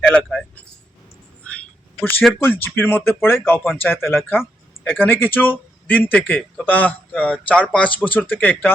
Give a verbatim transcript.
এলাকায়। কুশিয়ারকুল জিপির মধ্যে পড়ে গাঁও পঞ্চায়েত এলাকা। এখানে কিছু দিন থেকে তথা চার পাঁচ বছর থেকে একটা